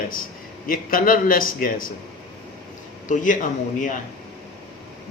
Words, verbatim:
Gas, ये colourless gas है, तो ये अमोनिया है।